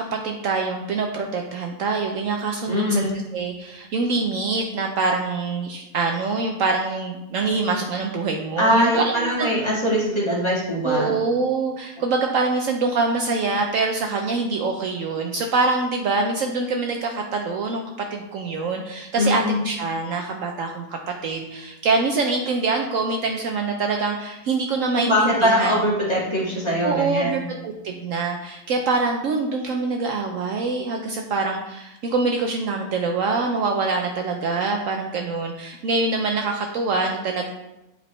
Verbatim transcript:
kapatid tayong pinoprotektahan tayo ganyan, kaso minsan Mm. kasi yung limit na parang ano, yung parang nanghihimasok na ng buhay mo, Ah, yung yung parang parang minsan may unsolicited advice po ba? oo, kumbaga parang minsan dun ka masaya pero sa kanya hindi okey yun. So parang 'di ba minsan dun kami nagkakatalo nung kapatid kong yun, kasi ate ko Mm. siya, nakakabata kong kapatid. Kaya minsan naiintindihan ko, may times naman na talagang hindi ko na Kung bakit parang maintindihan. overprotective siya sa'yo, Oo, ganyan. overprotective na. Kaya parang dun dun kami nag-aaway hanggang sa parang yung komunikasyon naming dalawa nawawala na talaga, parang gano'n. Ngayon naman nakakatuwa na talag